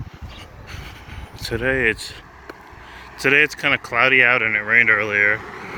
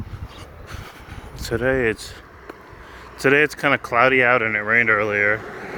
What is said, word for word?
Today it's today it's kind of cloudy out and it rained earlier.